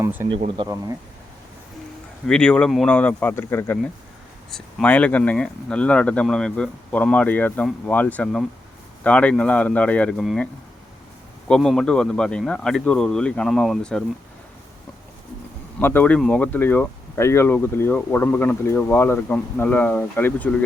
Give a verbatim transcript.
நம்ம செஞ்சு கொடுத்துட்றோங்க. வீடியோவில் மூணாவதாக பார்த்துருக்கிற கன்று மயில கண்ணுங்க. நல்ல அட்டத்தமிழ் அமைப்பு, புறமாடு ஏத்தம், வால் சன்னம், தாடை நல்லா அருந்தாடையாக இருக்குங்க. கொம்பு மட்டும் வந்து பார்த்திங்கன்னா அடித்தூர் ஒரு துளி கனமாக வந்து சேரும். மற்றபடி முகத்துலேயோ கைகால் ஊக்கத்துலேயோ உடம்பு கணத்துலேயோ வால் இருக்கும், நல்லா கழிப்பு சுழிகள்